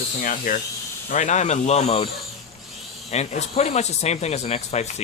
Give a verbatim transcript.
this thing out here. Right now I'm in low mode, and it's pretty much the same thing as an X five C.